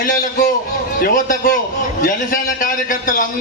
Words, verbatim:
మహిళలకు, యువతకు, జనసేన కార్యకర్తలు